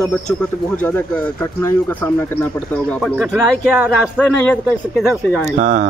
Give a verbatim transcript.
बच्चों का तो बहुत ज्यादा कठिनाइयों का सामना करना पड़ता होगा आप लोगों को। कठिनाई क्या, रास्ते नहीं है तो कैसे किधर से जाएंगे। हाँ।